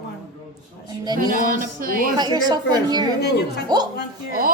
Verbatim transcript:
And then you want to play. Cut yourself one here. And then you cut oh. one here. Oh.